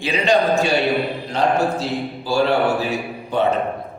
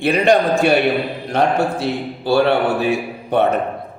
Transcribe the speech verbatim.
இரண்டாம் அத்தியாயம் நாற்பத்தி ஓராவது பாடல்.